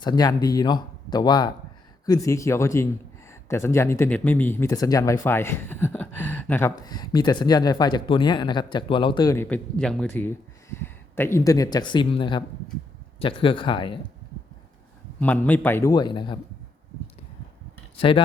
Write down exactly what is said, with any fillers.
สัญญาณดีเนาะแต่ว่าขึ้นสีเขียวก็จริงแต่สัญญาณอินเทอร์เน็ตไม่มีมีแต่สัญญาณ Wi-Fi นะครับมีแต่สัญญาณ Wi-Fi จากตัวนี้นะครับจากตัวเราเตอร์นี่ไปยังมือถือแต่อินเทอร์เน็ตจากซิมนะครับจากเครือข่ายมันไม่ไปด้วยนะครับใช้ได้